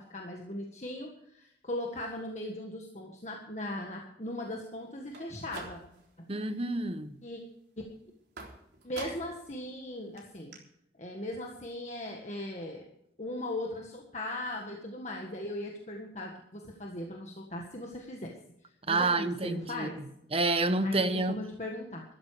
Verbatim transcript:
ficar mais bonitinho, colocava no meio de um dos pontos, na, na, na, numa das pontas e fechava. Uhum. E, e mesmo assim, assim, é, mesmo assim, é, é, uma ou outra soltava e tudo mais. Aí eu ia te perguntar o que você fazia para não soltar, se você fizesse. Ah, entendi. É, eu não Aí tenho. Eu vou te perguntar.